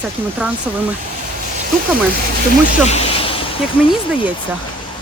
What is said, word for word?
всякими трансовими штуками, тому що, як мені здається,